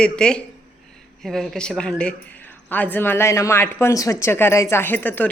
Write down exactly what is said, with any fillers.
देते. हे बघा कसे भांडे. आज मला आहे ना माठ पण स्वच्छ करायचं आहे, तर तो